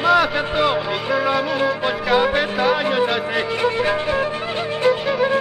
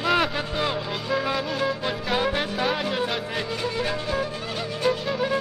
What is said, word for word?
Massa torre, con la mu, pois cabetaños así.